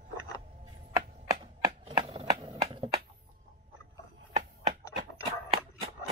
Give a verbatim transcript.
(no speech)